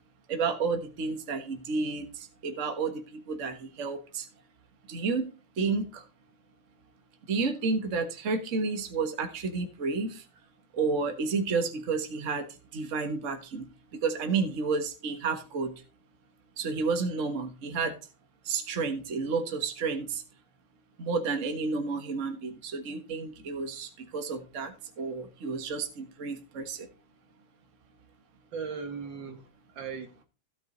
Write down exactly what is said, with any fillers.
about all the things that he did, about all the people that he helped. Do you think do you think that Hercules was actually brave, or is it just because he had divine backing? Because I mean, he was a half god, so he wasn't normal. He had strength, a lot of strength, more than any normal human being. So do you think it was because of that, or he was just a brave person? Um, I